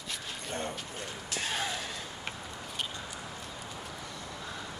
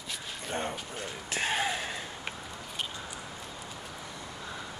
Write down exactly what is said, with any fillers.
All right.